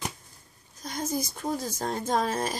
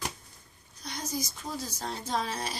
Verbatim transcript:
It has these cool designs on it.